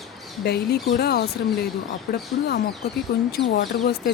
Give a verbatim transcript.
Daily కూడా అవసరం లేదు. అప్పుడప్పుడు ఆ మొక్కకి కొంచెం వాటర్ పోస్తే